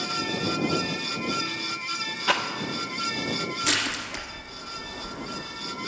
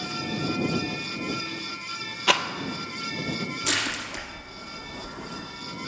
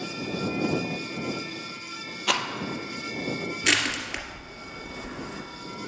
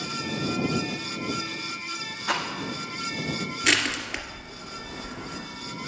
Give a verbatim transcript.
(no speech)